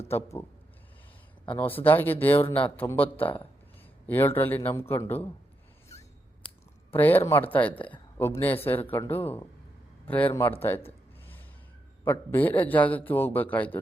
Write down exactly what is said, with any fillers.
ತಪ್ಪು. ನಾನು ಹೊಸದಾಗಿ ದೇವ್ರನ್ನ ತೊಂಬತ್ತ ಏಳರಲ್ಲಿ ನಂಬ್ಕೊಂಡು ಪ್ರೇಯರ್ ಮಾಡ್ತಾಯಿದ್ದೆ, ಒಬ್ಬನೇ ಸೇರಿಕೊಂಡು ಪ್ರೇಯರ್ ಮಾಡ್ತಾಯಿದ್ದೆ. ಬಟ್ ಬೇರೆ ಜಾಗಕ್ಕೆ ಹೋಗ್ಬೇಕಾಯ್ತು.